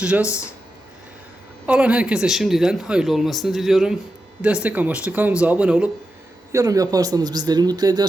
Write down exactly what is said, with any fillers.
çalışacağız. Alan herkese şimdiden hayırlı olmasını diliyorum. Destek amaçlı kanalımıza abone olup yorum yaparsanız bizleri mutlu eder.